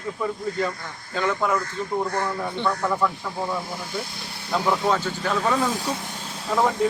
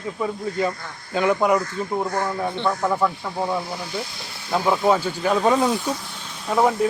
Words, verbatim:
എപ്പോഴും വിളിക്കാം. ഞങ്ങൾ പലയിടത്തേക്കും ടൂർ പോകണം, പല ഫംഗ്ഷൻ പോകണമെന്ന് പറഞ്ഞിട്ട് നമ്പറൊക്കെ വാങ്ങിച്ചു വെച്ചിട്ട് അതുപോലെ നിങ്ങൾക്കും ഞങ്ങളുടെ വണ്ടി